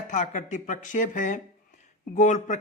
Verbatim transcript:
यथाकृति प्रक्षेप है, गोल